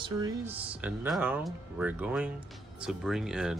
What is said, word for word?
accessories, and now we're going to bring in